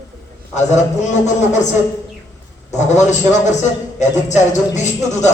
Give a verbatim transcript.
আর যারা পুণ্য কর্ম করছে, ভগবানের সেবা করছে, এদিক চারজন বিষ্ণু দূত